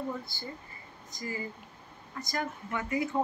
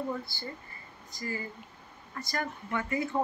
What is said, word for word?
বলছে যে আচ্ছা ঘুমাতেই হবে।